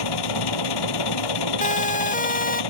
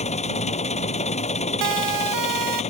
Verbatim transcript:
(no speech)